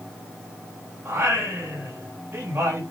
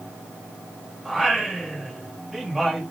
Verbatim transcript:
Arr, in my